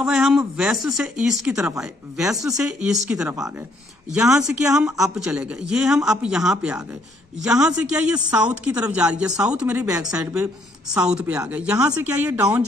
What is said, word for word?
वह हम वेस्ट से ईस्ट की तरफ आए, वेस्ट से ईस्ट की तरफ आ गए, यहां से क्या हम अप चले गए, ये हम अप यहां पे आ गए, यहां से क्या ये साउथ की तरफ जा रही है, साउथ मेरी बैक साइड पे साउथ पे आ गए, यहां से क्या ये डाउन